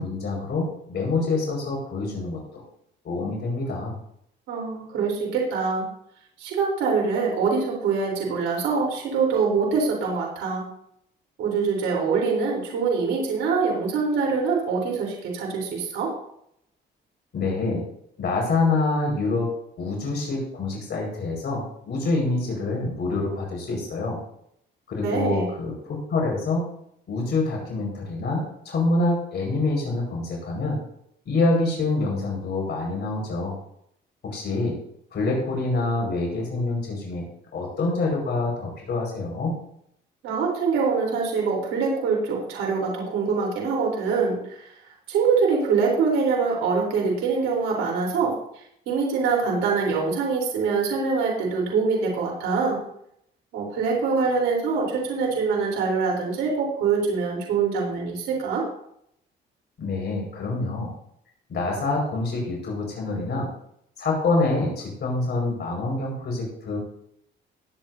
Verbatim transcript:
문장으로 메모지에 써서 보여주는 것도 도움이 됩니다. 아, 그럴 수 있겠다. 시각 자료를 어디서 구해야 할지 몰라서 시도도 못 했었던 것 같아. 우주 주제에 어울리는 좋은 이미지나 영상 자료는 어디서 쉽게 찾을 수 있어? 네, 나사나 유럽 우주식 공식 사이트에서 우주 이미지를 무료로 받을 수 있어요. 그리고 그래. 그 포털에서 우주 다큐멘터리나 천문학 애니메이션을 검색하면 이해하기 쉬운 영상도 많이 나오죠. 혹시 블랙홀이나 외계 생명체 중에 어떤 자료가 더 필요하세요? 나 같은 경우는 사실 뭐 블랙홀 쪽 자료가 더 궁금하긴 하거든. 친구들이 블랙홀 개념을 어렵게 느끼는 경우가 많아서 이미지나 간단한 영상이 있으면 설명할 때도 도움이 될 것 같아. 어, 블랙홀 관련해서 추천해 줄 만한 자료라든지 꼭 보여주면 좋은 장면이 있을까? 네, 그럼요. 나사 공식 유튜브 채널이나 사건의 지평선 망원경 프로젝트